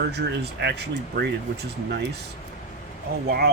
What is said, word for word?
charger is actually braided, which is nice. Oh wow.